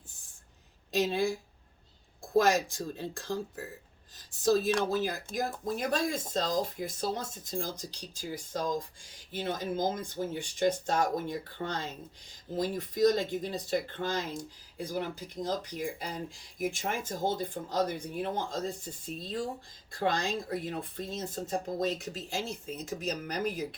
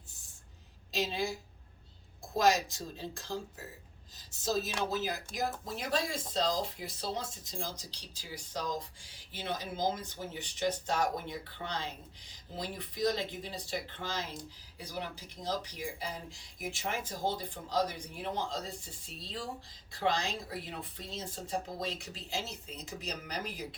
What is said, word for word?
inner quietude and comfort. So, you know, when you're you're when you're by yourself, you're so intentional to keep to yourself, you know, in moments when you're stressed out, when you're crying, when you feel like you're going to start crying is what I'm picking up here. And you're trying to hold it from others, and you don't want others to see you crying or, you know, feeling some type of way. It could be anything. It could be a memory you're